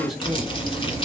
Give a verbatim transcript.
is king.